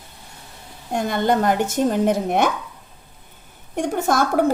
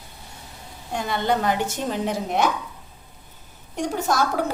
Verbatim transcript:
இதை நல்லா மடித்து மென்னுருங்க. இது இப்படி சாப்பிட